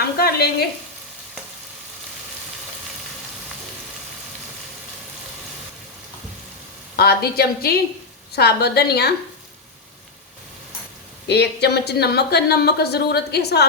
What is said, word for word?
हम कर लेंगे। आधी चमची साबुत धनिया, एक चम्मच नमक, नमक ज़रूरत के हिसाब